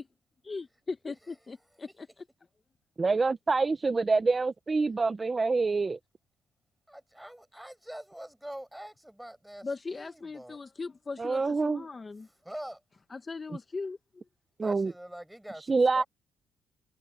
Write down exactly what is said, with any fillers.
There goes Taisha with that damn speed bump in her head. I, I, I just was going to ask about that. But she asked me bump. If it was cute before she uh-huh. went to salon. Fuck. I told you it was cute. That shit look like it got she some lied.